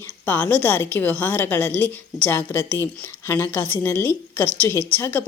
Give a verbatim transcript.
ಪಾಲುದಾರಿಕೆ ವ್ಯವಹಾರಗಳಲ್ಲಿ ಜಾಗೃತಿ. ಹಣಕಾಸಿನಲ್ಲಿ ಖರ್ಚು ಹೆಚ್ಚಾಗಬಹುದು.